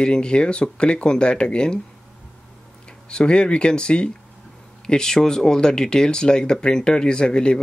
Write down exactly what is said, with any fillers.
here, so click on that again. So here we can see it shows all the details like the printer is available.